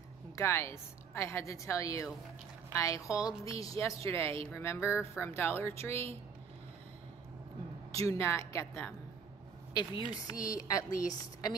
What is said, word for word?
Guys, I had to tell you, I hauled these yesterday, remember, from Dollar Tree? Do not get them. If you see at least, I mean,